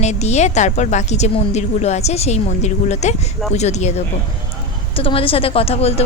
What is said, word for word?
দিয়ে তারপর বাকি যে মন্দিরগুলো আছে সেই মন্দিরগুলোতে পুজো দিয়ে দেবো। তো তোমাদের সাথে কথা বলতে